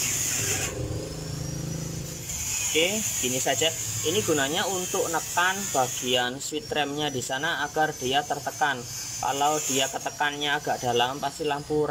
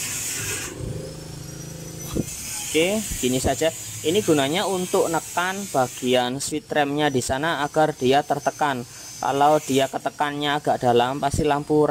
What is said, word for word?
Oke, gini saja. Ini gunanya untuk nekan bagian switch remnya di sana agar dia tertekan. Kalau dia ketekannya agak dalam, pasti lampu